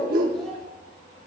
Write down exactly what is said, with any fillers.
(no speech)